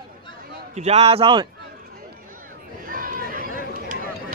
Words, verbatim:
Keep your eyes on it.